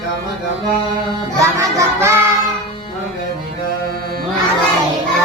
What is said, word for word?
Gama gama. Gama gama.